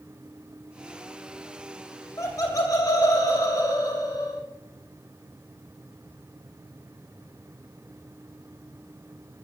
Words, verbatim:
(no speech)